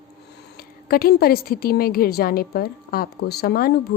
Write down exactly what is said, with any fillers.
कठिन परिस्थिति में घिर जाने पर आपको समानुभूति